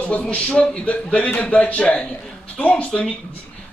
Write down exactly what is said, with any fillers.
возмущен и доведен до отчаяния в том, что не,